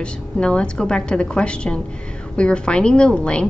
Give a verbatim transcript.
Now let's go back to the question. We were finding the length